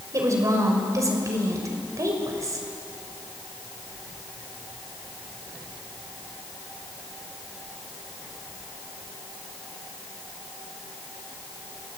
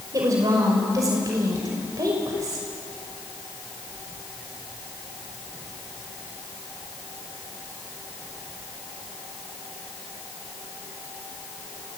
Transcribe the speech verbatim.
It was wrong, disobedient, faithless.